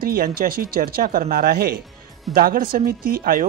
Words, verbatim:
यांच्याशी चर्चा करणार आहे. दागड समिती आयोग